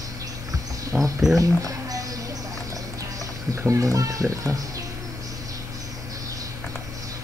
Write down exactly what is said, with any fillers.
Open. Come on, click.